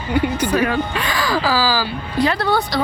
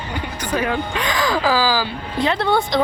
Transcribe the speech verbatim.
Сорян. Я дивилась